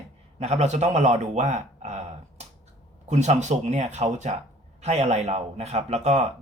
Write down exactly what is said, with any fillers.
นะครับเราจะต้องมารอดูว่าคุณซัมซุงเนี่ยเขาจะให้อะไรเรานะครับแล้วก็